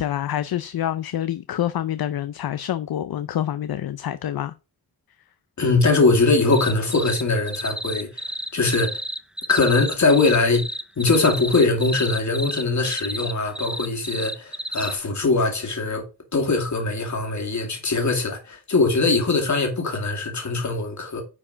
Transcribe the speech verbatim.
起来还是需要一些理科方面的人才胜过文科方面的人才，对吗？嗯，但是我觉得以后可能复合性的人才会，就是可能在未来，你就算不会人工智能，人工智能的使用啊，包括一些呃辅助啊，其实都会和每一行每一业去结合起来。就我觉得以后的专业不可能是纯纯文科。